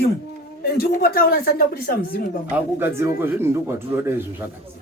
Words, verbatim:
Ndikumbataura sanda budisa mzimu baba. Akugadzira uko zvinhu ndiko kwatunoda izvo zvakadzira.